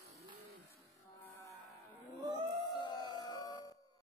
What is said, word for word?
(no speech)